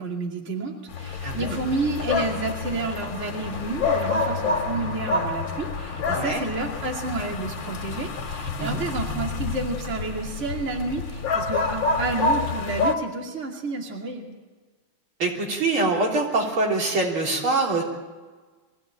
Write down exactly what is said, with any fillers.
Quand l'humidité monte, les fourmis, elles accélèrent leurs allées et venues de façon fourmilière avant la pluie. Et ça, c'est leur façon à elles de se protéger. Alors des enfants, est-ce qu'ils aiment observer le ciel la nuit? Parce que à l'eau, la lutte, c'est aussi un signe à surveiller. Écoute, oui, on regarde parfois le ciel le soir.